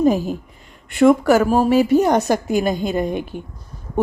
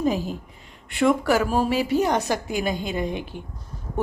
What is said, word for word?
नहीं, शुभ कर्मों में भी आसक्ति नहीं रहेगी।